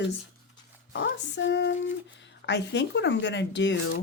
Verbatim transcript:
is awesome. I think what I'm gonna do